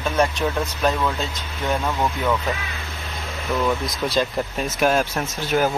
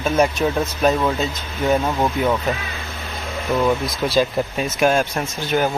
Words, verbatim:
Total actuator supply voltage जो है ना वो भी ऑफ है। तो अभी इसको चेक करते हैं। इसका एप सेंसर जो है वो